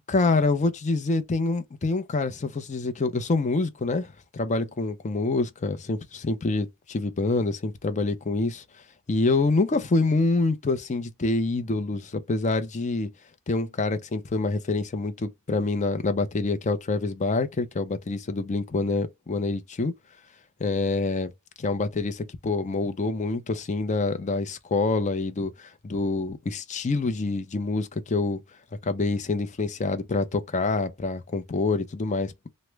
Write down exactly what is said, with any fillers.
Cara, eu vou te dizer, tem um, tem um cara, se eu fosse dizer que eu, eu sou músico, né? Trabalho com, com música, sempre, sempre tive banda, sempre trabalhei com isso. E eu nunca fui muito, assim, de ter ídolos, apesar de ter um cara que sempre foi uma referência muito pra mim na, na bateria, que é o Travis Barker, que é o baterista do Blink cento e oitenta e dois, é, que é um baterista que, pô, moldou muito, assim, da, da escola e do, do estilo de, de música que eu acabei sendo influenciado para tocar, para compor e tudo mais.